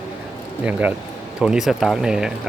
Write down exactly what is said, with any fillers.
อย่างกับโทนี่สตาร์กใน